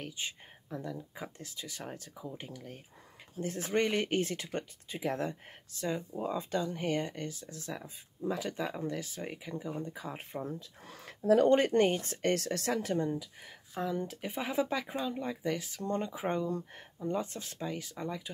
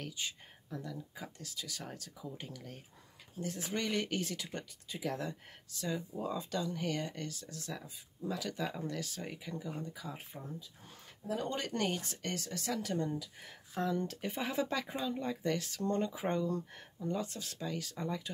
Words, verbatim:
page, and then cut this to size accordingly. And this is really easy to put together. So what I've done here is, as I said, I've matted that on this so it can go on the card front. And then all it needs is a sentiment. And if I have a background like this, monochrome and lots of space, I like to